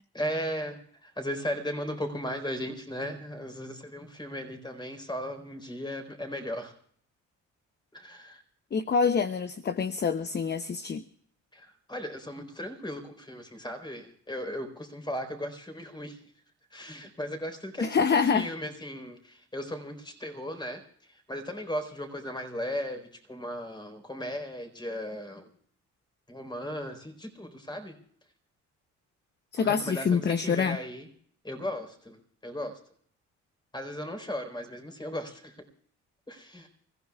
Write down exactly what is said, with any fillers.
É, às vezes série demanda um pouco mais da gente, né? Às vezes você vê um filme ali também, só um dia é melhor. E qual gênero você tá pensando assim em assistir? Olha, eu sou muito tranquilo com filme, assim, sabe? Eu, eu costumo falar que eu gosto de filme ruim, mas eu gosto de tudo que é tipo de filme, assim. Eu sou muito de terror, né? Mas eu também gosto de uma coisa mais leve, tipo uma comédia, um romance, de tudo, sabe? Você gosta de Recomendação filme que pra você quiser chorar? aí, eu gosto, eu gosto. Às vezes eu não choro, mas mesmo assim eu gosto.